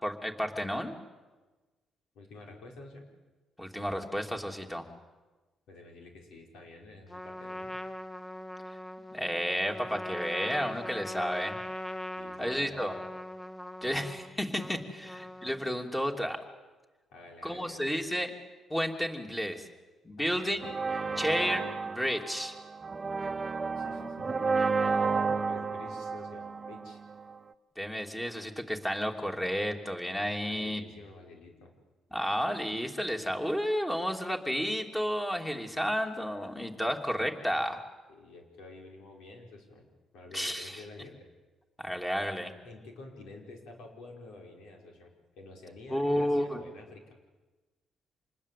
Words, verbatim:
¿Por el Partenón? Última respuesta, socio. Última respuesta, Socito. Pues déjeme decirle que sí, está bien, es el Partenón. Eh, papá, que vea, uno que le sabe. Sí, A ver, sabía, Socito. sabía. Yo, yo le pregunto otra. Hágale, ¿Cómo hágale. se dice puente en inglés? Building, chair, bridge. Pues Bridge, socio, Bridge. Déjeme decir, Socito, que está en lo correcto. Bien ahí. Facilísimo, facilito. Ah, listo, les Uy, vamos rapidito, agilizando. Y todas correcta. Y es que hoy venimos bien, socio. Más bien, le pregunto yo la siguiente. Hágale, hágale. ¿En qué continente está Papúa Nueva Guinea, socio? ¿En Oceanía, en Asia Uh, o en África?